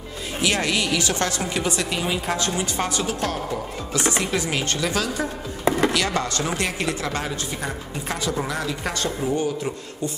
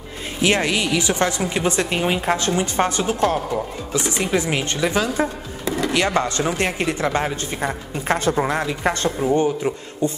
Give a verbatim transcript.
E aí, isso faz com que você tenha um encaixe muito fácil do copo, ó. Você simplesmente levanta e abaixa. Não tem aquele trabalho de ficar encaixa para um lado, encaixa para o outro. O